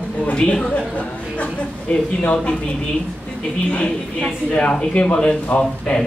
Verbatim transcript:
movie. If you know T P D, T P D is the equivalent of ten.